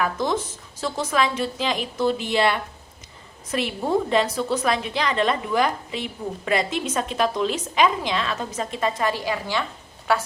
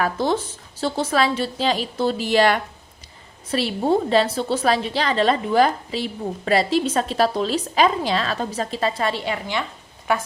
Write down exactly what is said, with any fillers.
seratus, suku selanjutnya itu dia seribu, dan suku selanjutnya adalah dua ribu. Berarti bisa kita tulis R-nya atau bisa kita cari R-nya